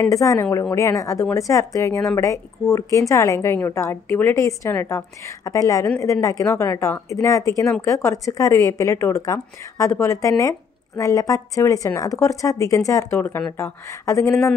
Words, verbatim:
രണ്ട് സാധനങ്ങളും കൂടിയാണ്. അതും കൂടെ ചേർത്ത് കഴിഞ്ഞാൽ നമ്മുടെ കൂർക്കയും ചാളയും കഴിഞ്ഞു കേട്ടോ. അടിപൊളി ടേസ്റ്റാണ് കേട്ടോ. അപ്പോൾ എല്ലാവരും ഇതുണ്ടാക്കി നോക്കണം കേട്ടോ. ഇതിനകത്തേക്ക് നമുക്ക് കുറച്ച് കറിവേപ്പില ഇട്ട് കൊടുക്കാം. അതുപോലെ തന്നെ നല്ല പച്ച വെളിച്ചെണ്ണ അത് കുറച്ച് അധികം ചേർത്ത് കൊടുക്കണം കേട്ടോ. അതിങ്ങനെ